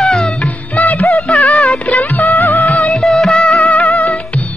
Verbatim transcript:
മധുപാത്രം